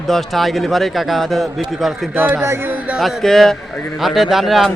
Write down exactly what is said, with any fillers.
দশটা আগে লিভারে কাকা বিক্রি করার চিন্তা ভাবনা আজকে হাটে ধানের